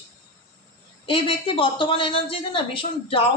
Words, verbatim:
এই ব্যক্তি বর্তমান এনার্জিতে না ভীষণ ডাউন